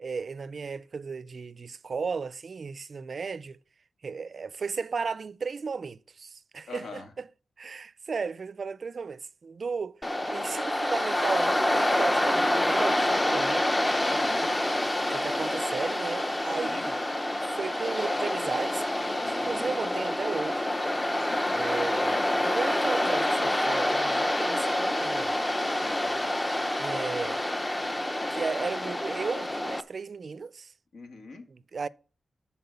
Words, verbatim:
é, na minha época de, de, de escola, assim, ensino médio, é, é, foi separado em três momentos. Aham. Sério, foi separado em três momentos. Do ensino fundamental um, que eu acho que é do um ao cinco, né? Até a quarta série, né? Aí foi com um grupo de amizades, que inclusive eu mantenho até hoje. É, não é muito amizade assim, que eu tenho esse caminho. É, que é- era um grupo, eu e mais três meninas. Uhum.